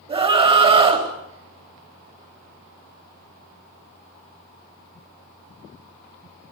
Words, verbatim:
(no speech)